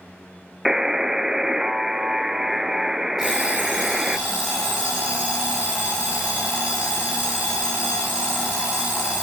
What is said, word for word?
(no speech)